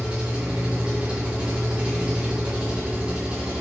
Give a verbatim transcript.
(no speech)